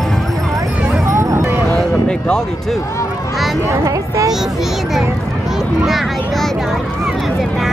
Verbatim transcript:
There's a big doggy too. Um, he, he, the, he's not a good dog. He's a bad